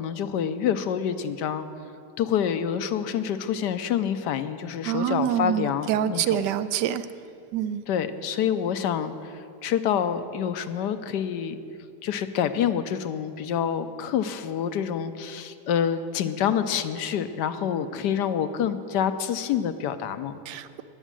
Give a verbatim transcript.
可能就会越说越紧张，都会有的时候甚至出现生理反应，就是手脚发哦，凉了解那种。了解，嗯。对，所以我想知道有什么可以就是改变我这种比较克服这种，呃，紧张的情绪，然后可以让我更加自信地表达吗？